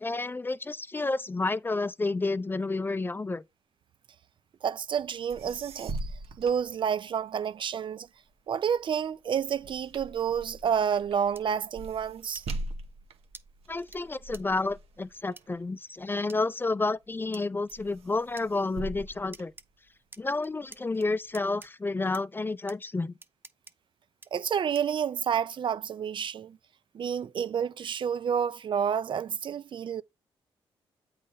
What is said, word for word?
and they just feel as vital as they did when we were younger. That's the dream, isn't it? Those lifelong connections. What do you think is the key to those uh, long lasting ones? I think it's about acceptance and also about being able to be vulnerable with each other, knowing you can be yourself without any judgment. It's a really insightful observation. Being able to show your flaws and still feel